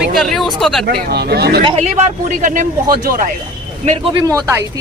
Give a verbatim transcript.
कर रही हूँ उसको करते हैं। पहली बार पूरी करने में बहुत जोर आएगा। मेरे को भी मौत आई थी।